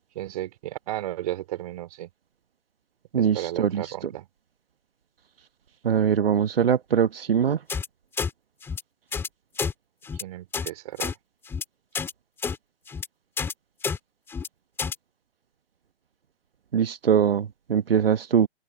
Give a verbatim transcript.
Piense que... Ah, no, ya se terminó, sí. Es para la Listo, otra listo. ronda. A ver, vamos a la próxima. ¿Quién empezará? Listo, empiezas tú.